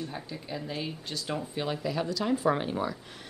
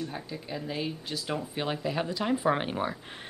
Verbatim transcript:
too hectic and they just don't feel like they have the time for them anymore.